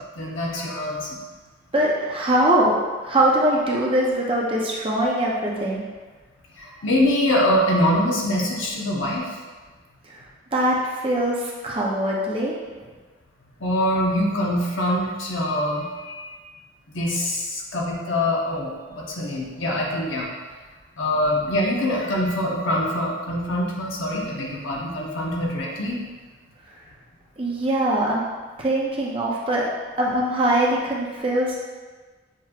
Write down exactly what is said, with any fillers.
Then that's your answer. But how? How do I do this without destroying everything? Maybe uh, anonymous message to the wife, That feels cowardly. or you confront uh, this Kavita. Oh, what's her name? Yeah, I think yeah. Uh, yeah, you can uh, confront, confront, confront her. Sorry, I beg your pardon. Confront her directly. Yeah, I'm thinking of, but I'm, I'm highly confused.